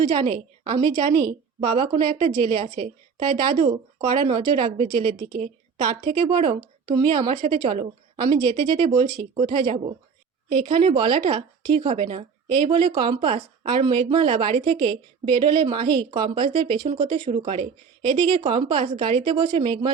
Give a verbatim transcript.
জানে, আমি জানি বাবা কোনো একটা জেলে আছে, তাই দাদু কড়া নজর রাখবে জেলের দিকে। তার থেকে বরং তুমি আমার সাথে চলো, আমি যেতে যেতে বলছি কোথায় যাব। এখানে বলাটা ঠিক হবে না। এই বলে কম্পাস আর মেঘমালা বাড়ি থেকে বেরোলে মাহি কম্পাসদের পেছন করতে শুরু করে। এদিকে কম্পাস গাড়িতে বসে মেঘমালা